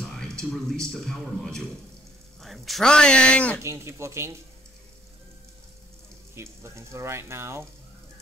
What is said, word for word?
to release the power module. I'm trying! Keep looking, keep looking. Keep looking to the right now.